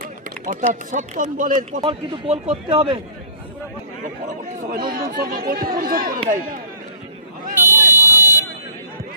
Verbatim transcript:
অর্থাৎ সপ্তম বলের পর কিন্তু গোল করতে হবে। পরবর্তী সময় নজরুল সরকার গোলটি পরিশোধ করে দেয়।